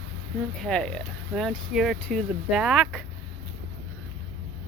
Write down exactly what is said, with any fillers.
Okay, around here to the back.